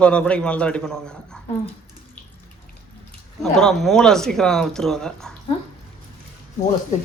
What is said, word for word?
பதினோரு மணிக்கு மேலே தான் ரெடி பண்ணுவாங்க. அப்புறம் மூளை சீக்கிரம் விற்றுருவாங்க. மூளை